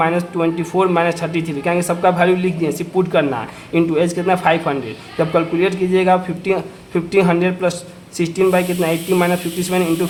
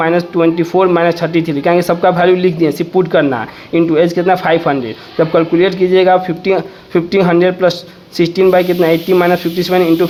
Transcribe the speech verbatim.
Minus twenty four minus thirty three कहेंगे सबका value लिख दिए, सिर्फ पुट करना है। इंटू एज कितना फाइव हंड्रेड, जब कैलकुलेट कीजिएगा fifty fifteen hundred plus sixteen by कितना eighty minus fifty seven into